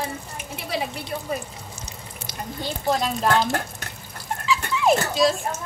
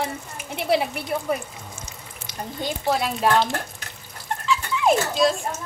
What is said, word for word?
Hindi ba, nag-video ako eh. Ang hipon, ang dami. Ay, Diyos.